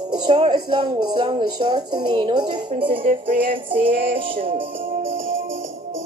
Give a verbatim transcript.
Short is long, what's long is short to me. No difference in differentiation.